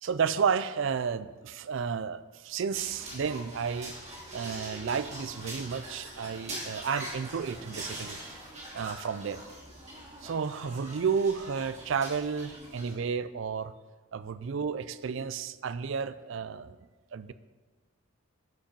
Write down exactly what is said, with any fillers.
So that's why uh, f- uh, since then I uh, like this very much. I uh, I'm into it basically uh, from there. So would you uh, travel anywhere, or uh, would you experience earlier uh, a dip-